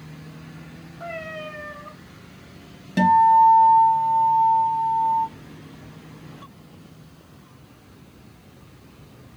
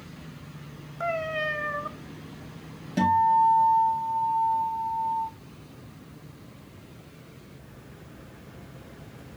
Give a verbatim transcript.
(no speech)